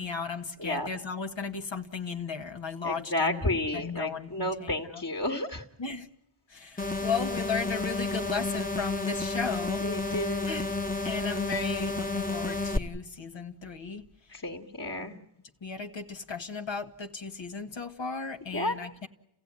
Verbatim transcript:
out, I'm scared. Yeah. There's always gonna be something in there, like lodged in that Exactly. no Like, one can no, take thank you. out. Well, we learned a really good lesson from this show, We did. and I'm very looking forward to season three. Same here. We had a good discussion about the two seasons so far, Yeah. and I can't